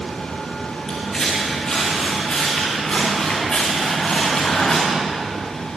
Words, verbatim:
(no speech)